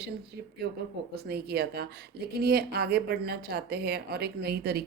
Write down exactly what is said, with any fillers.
relationship के ऊपर focus नहीं किया था, लेकिन ये आगे बढ़ना चाहते हैं और एक नई तरीके